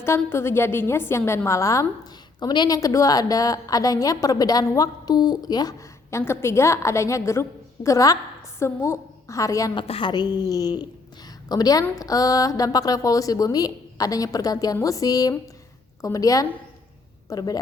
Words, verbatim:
kan terjadinya siang dan malam. Kemudian yang kedua ada adanya perbedaan waktu ya. Yang ketiga adanya gerak, gerak semu harian matahari. Kemudian eh, dampak revolusi bumi adanya pergantian musim. Kemudian perbedaan